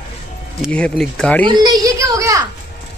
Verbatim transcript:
ये है अपनी गाड़ी। ये क्या हो गया?